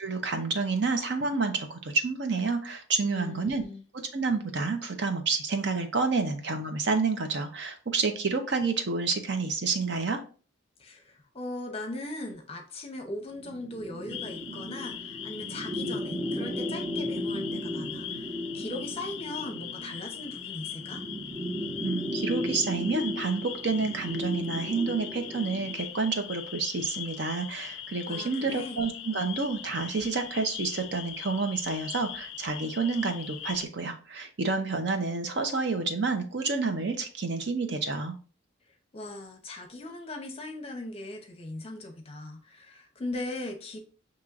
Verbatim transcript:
별로 감정이나 상황만 적어도 충분해요. 중요한 거는 음. 꾸준함보다 부담 없이 생각을 꺼내는 경험을 쌓는 거죠. 혹시 기록하기 좋은 시간이 있으신가요? 어 나는 아침에 오 분 정도 여유가 있거나 아니면 자기 전에 그럴 때 짧게 메모할 때가 많아. 기록이 쌓이면 뭔가 달라지는 부분이 있을까? 음, 기록이 쌓이면 반복되는 감정이나 행동의 패턴을 객관적으로 볼 수 있습니다. 그리고 아, 힘들었던 그래? 순간도 다시 시작할 수 있었다는 경험이 쌓여서 자기 효능감이 높아지고요. 이런 변화는 서서히 오지만 꾸준함을 지키는 힘이 되죠. 와, 자기 효능감이 쌓인다는 게 되게 인상적이다. 근데